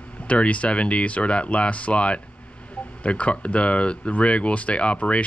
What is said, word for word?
thirty seventies or that last slot, the car, the, the rig will stay operational.